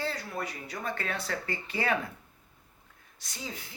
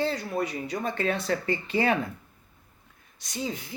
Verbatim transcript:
Mesmo hoje em dia, uma criança pequena, se